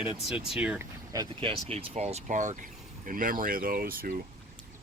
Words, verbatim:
And it sits here at the Cascades Falls Park in memory of those who